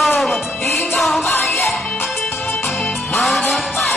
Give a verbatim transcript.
He gonna buy it.